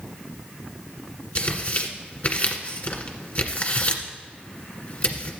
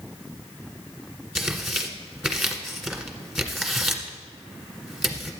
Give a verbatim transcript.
(no speech)